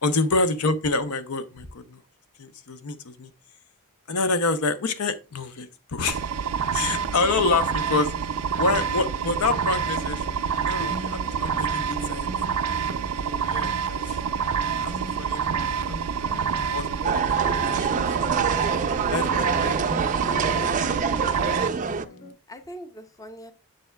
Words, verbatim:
Until bro had to jump in like, oh my god, oh my god, no, James, it was me, it was me. And now that guy was like, which guy? No vex, bro. I was not laughing because why? What was that prank message? Mm, I'm making good sense. So yeah, that's the funniest thing ever. Let's move on. Let's move on. I think the funniest